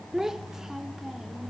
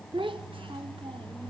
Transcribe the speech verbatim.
Let's